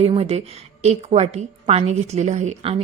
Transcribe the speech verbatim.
मध्ये एक वाटी पाणी घेतलेलं आहे आणि